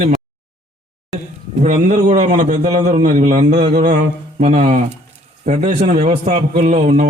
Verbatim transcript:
ఇప్పుడు అందరూ కూడా మన పెద్దలందరూ ఉన్నారు, వీళ్ళందరూ కూడా మన ఫెడరేషన్ వ్యవస్థాపకుల్లో ఉన్న